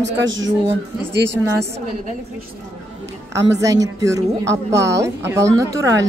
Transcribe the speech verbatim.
Скажу, здесь у нас Амазонит Перу, опал, опал натуральный.